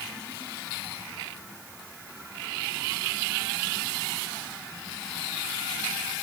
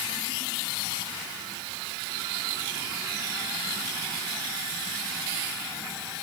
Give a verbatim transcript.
(no speech)